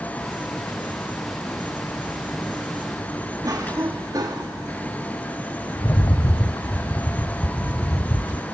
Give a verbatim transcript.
(no speech)